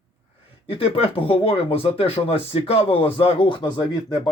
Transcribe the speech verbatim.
І тепер поговоримо за те, що нас цікавило, за рух на завітне